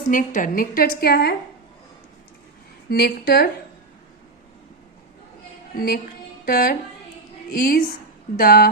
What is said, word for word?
Nectar, nectar क्या है? Nectar nectar is the